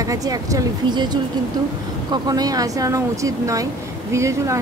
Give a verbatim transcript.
দেখাচ্ছি। অ্যাকচুয়ালি ভিজে চুল কিন্তু কখনোই আঁচড়ানো উচিত নয়। ভিজে চুল